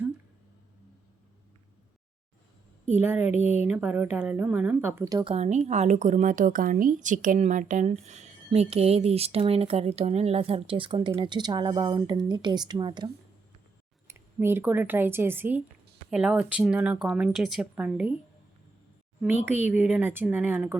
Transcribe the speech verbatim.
ఇలా రెడీ అయిన పరోటాలలో మనం పప్పుతో కానీ ఆలు కుర్మాతో కానీ చికెన్ మటన్ మీకు ఏది ఇష్టమైన కర్రీతోనే ఇలా సర్వ్ చేసుకొని తినొచ్చు. చాలా బాగుంటుంది టేస్ట్ మాత్రం. మీరు కూడా ట్రై చేసి ఎలా వచ్చిందో నాకు కామెంట్ చేసి చెప్పండి. మీకు ఈ వీడియో నచ్చిందని అనుకుంటున్నాను.